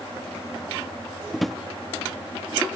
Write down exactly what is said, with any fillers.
(no speech)